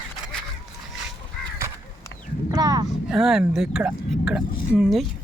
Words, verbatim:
ఇక్కడ ఇక్కడ ఇక్కడ